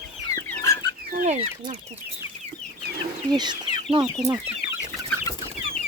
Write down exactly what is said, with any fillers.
Маленька, нате. Їжте, нате, нате.